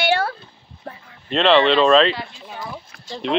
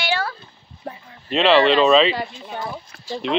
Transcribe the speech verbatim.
You're not little, right? No.